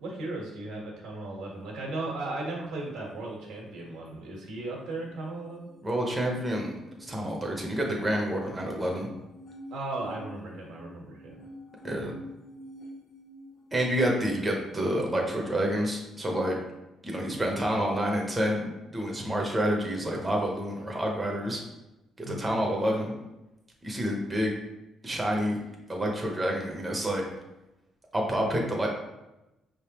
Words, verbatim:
What heroes do you have at Town Hall eleven? Like, I know I, I never played with that Royal Champion one. Is he up there in Town Hall eleven? Royal Champion is Town Hall thirteen. You got the Grand Warden at eleven. Oh, I remember him. I remember him. Yeah. And you got the you got the Electro Dragons. So like, you know, you spend Town Hall nine and ten doing smart strategies like Lava Loon or Hog Riders. Get to Town Hall eleven. You see this big, shiny Electro Dragon. I mean, it's like, I'll, I'll pick the like.